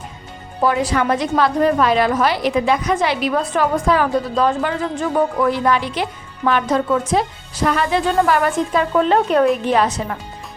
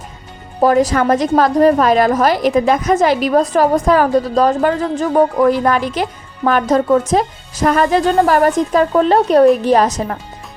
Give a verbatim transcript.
পরে সামাজিক মাধ্যমে ভাইরাল হয়। এতে দেখা যায় বিবস্ত্র অবস্থায় অন্তত দশ বারো জন যুবক ওই নারীকে মারধর করছে। সাহায্যের জন্য বারবার চিৎকার করলেও কেউ এগিয়ে আসে না।